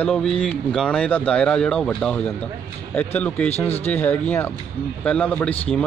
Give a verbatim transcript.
चलो भी गाने का दायरा जोड़ा वड्डा हो जाता। इत्थे लोकेशनस जो हैगियां पहलां तो बड़ी सीमित